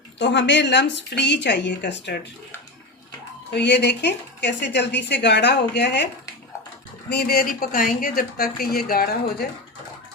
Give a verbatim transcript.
तो हमें lumps free चाहिए कस्टर्ड। तो ये देखें कैसे जल्दी से गाढ़ा हो गया है। इतनी देर ही पकाएंगे जब तक कि ये गाढ़ा हो जाए।